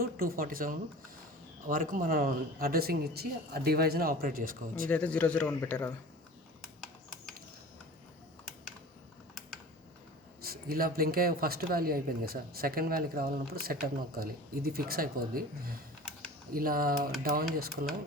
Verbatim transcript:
Two forty seven వరకు మనం addressing ఇచ్చి ఆ డివైస్ని ఆపరేట్ చేసుకోవచ్చు. ఇదైతే జీరో జీరో వన్ పెట్టారు. ఇలా బ్లింక్ అయ్యే ఫస్ట్ వాల్యూ అయిపోయింది సార్. Second వాల్యూకి రావాలన్నప్పుడు setup నొక్కాలి. ఇది ఫిక్స్ అయిపోద్ది. ఇలా డౌన్ చేసుకున్నాం.